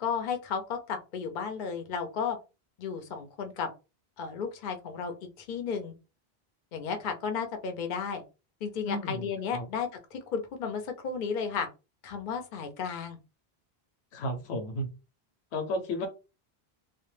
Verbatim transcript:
ก็ให้เขาก็กลับไปอยู่บ้านเลย เราก็อยู่ สอง คนกับ เอ่อ ลูกชายของเราอีกที่หนึ่ง อย่างเงี้ยค่ะ ก็น่าจะเป็นไปได้ จริง ๆ อะ ไออืม เดียเนี้ย ครับ ได้จากที่คุณพูดมาเมื่อสักครู่นี้เลยค่ะ คำว่าสายกลาง ครับผม เราก็คิดว่า